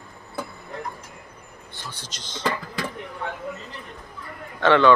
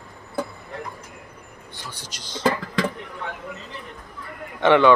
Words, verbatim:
Sausages and a lot